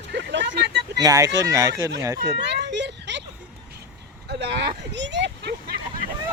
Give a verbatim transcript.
หงายขึ้นหงายขึ้นหงายขึ้นอะไร